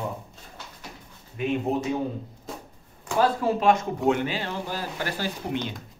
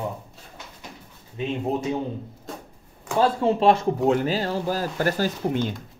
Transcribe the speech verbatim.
Ó, vem envolto em um... quase que um plástico bolha, né? Parece uma espuminha.